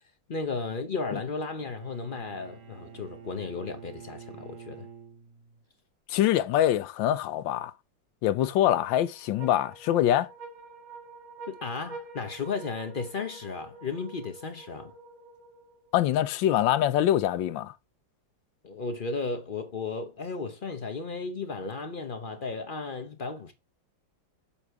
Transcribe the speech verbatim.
那个一碗兰州拉面，然后能卖，呃，就是国内有两倍的价钱吧，我觉得。其实两位也很好吧，也不错了，还行吧，十块钱。嗯啊，哪十块钱得三十啊，人民币得三十啊。啊，你那吃一碗拉面才六加币吗？我觉得我我哎，我算一下，因为一碗拉面的话，得按一百五十，